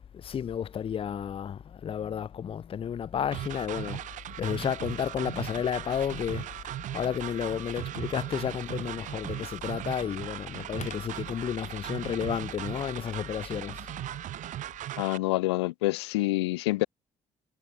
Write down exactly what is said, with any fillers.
sí me gustaría, la verdad, como tener una página y bueno, desde ya contar con la pasarela de pago, que ahora que me lo, me lo explicaste ya comprendo mejor de qué se trata y bueno, me parece que sí que cumple una función relevante, ¿no? En esas operaciones. Ah, no, vale, Manuel. Pues sí, siempre